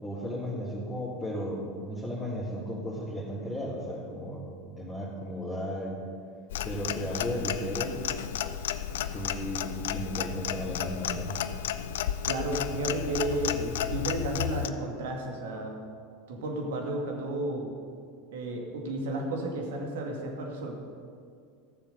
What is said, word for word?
usa la imaginación como, pero usa la imaginación con cosas que ya están creadas, o sea, como el tema de acomodar, pero crear desde cero, sí, sí me parece que vale la pena. Claro, fíjate que es interesante la- el contraste, o sea, tú por tu parte buscando eh, utilizar las cosas que ya están establecidas para resolver